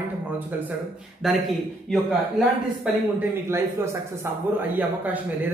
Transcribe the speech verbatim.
మనోజ్ కలిశాడు. దానికి ఈ యొక్క ఇలాంటి స్పెల్లింగ్ ఉంటే మీకు లైఫ్ లో సక్సెస్ అవ్వరు అయ్యే అవకాశమే లేదు.